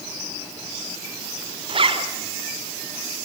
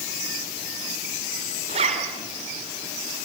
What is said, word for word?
(no speech)